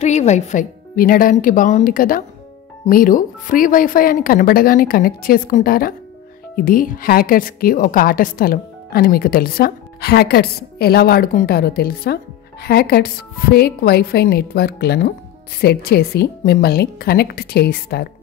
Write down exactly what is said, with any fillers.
Free wifi వినడానికి బాగుంది కదా. మీరు ఫ్రీ వైఫై అని కనబడగానే కనెక్ట్ చేసుకుంటారా? ఇది హ్యాకర్స్కి ఒక ఆట స్థలం అని మీకు తెలుసా? హ్యాకర్స్ ఎలా వాడుకుంటారో తెలుసా? హ్యాకర్స్ ఫేక్ వైఫై నెట్వర్క్లను సెట్ చేసి మిమ్మల్ని కనెక్ట్ చేయిస్తారు.